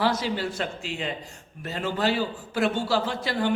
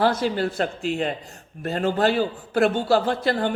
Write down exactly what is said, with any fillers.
कहाँ से मिल सकती है। बहनों भाइयों, प्रभु का वचन हमें